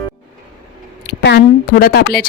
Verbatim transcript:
pan थोडं तापल्याच्या